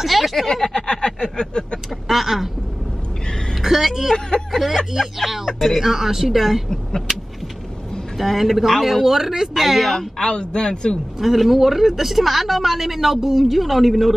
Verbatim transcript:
extra? Uh-uh. Cut it. Cut it out. Uh-uh, she done. Dang, let me go ahead and water this down. I, yeah, I was done too. I said, let me water this down. She told me, I know my limit, no boom. You don't even know the